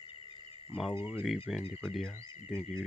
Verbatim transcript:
మా ఊరు విరిగిపోయింది కొద్దిగా దీనికి